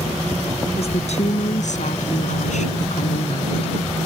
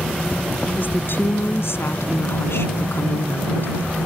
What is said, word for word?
As the two men sat and watched the coming night,